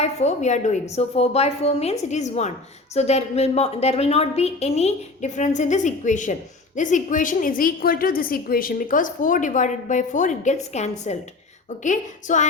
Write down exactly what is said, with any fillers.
by four we are doing. So four by four means it is one. So there will, there will not be any difference in this equation. This equation is equal to this equation because four divided by four it gets cancelled. Okay. So I